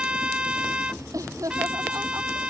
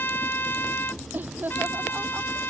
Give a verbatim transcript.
(no speech)